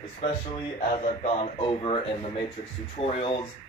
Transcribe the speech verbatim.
especially as I've gone over in the Matrix tutorials.